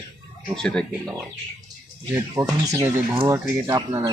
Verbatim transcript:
সেটাই করলাম আর যে প্রথম থেকে যে ঘরোয়া ক্রিকেট আপনারা